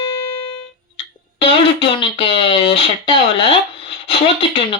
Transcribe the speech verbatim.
third டியூனுக்கு set ஆகலை, fourth டியூனுக்கு